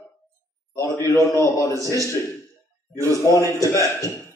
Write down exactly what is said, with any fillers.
A lot of you don't know about his history. He was born in Tibet.